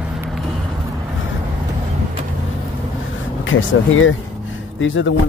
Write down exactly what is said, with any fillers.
Okay, so here, these are the ones